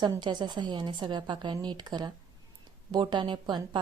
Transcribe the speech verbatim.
चमच्याच्या सहाय्याने सगळ्या पाकळ्या नीट करा. बोटाने पण